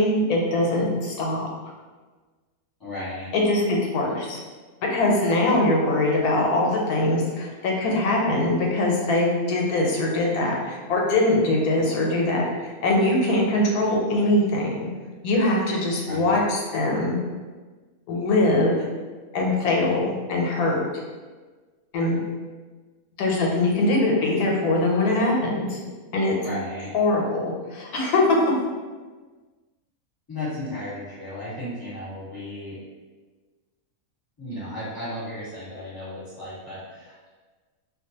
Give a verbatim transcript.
it doesn't stop. It just gets worse because now you're worried about all the things that could happen because they did this or did that or didn't do this or do that, and you can't control anything. You have to just watch them live and fail and hurt, and there's nothing you can do but be there for them when it happens, and it's horrible.